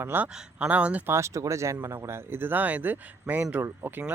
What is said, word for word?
பண்ணலாம். ஆனால் வந்து ஃபாஸ்ட்டு கூட ஜாயின் பண்ணக்கூடாது. இதுதான் இது மெயின் ரூல். ஓகேங்களா?